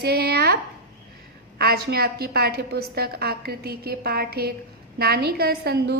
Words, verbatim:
कैसे हैं आप? आज मैं आपकी पाठ्य पुस्तक आकृति के पाठ एक नानी का संदूक